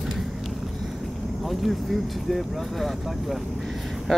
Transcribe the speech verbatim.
How do you feel today, brother Atakwa?